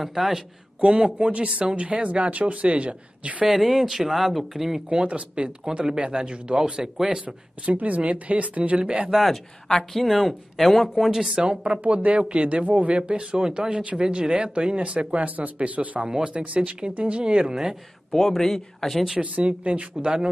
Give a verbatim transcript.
vantagem como uma condição de resgate, ou seja, diferente lá do crime contra, as, contra a liberdade individual, o sequestro, simplesmente restringe a liberdade. Aqui não, é uma condição para poder o quê? Devolver a pessoa. Então a gente vê direto aí, né, sequestro das pessoas famosas, tem que ser de quem tem dinheiro, né? Pobre aí, a gente sim tem dificuldade, não